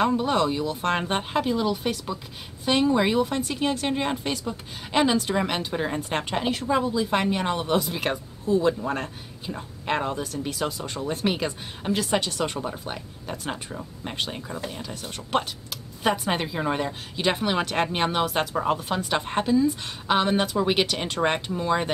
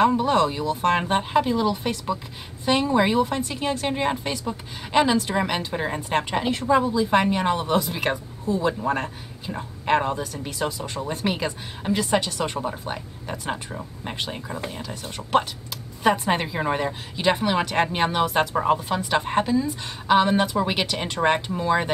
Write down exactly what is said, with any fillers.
Down below you will find that happy little Facebook thing where you will find Seeking Alexandria on Facebook and Instagram and Twitter and Snapchat, and you should probably find me on all of those because who wouldn't want to, you know, add all this and be so social with me, because I'm just such a social butterfly. That's not true. I'm actually incredibly antisocial, but that's neither here nor there. You definitely want to add me on those. That's where all the fun stuff happens, um, and that's where we get to interact more than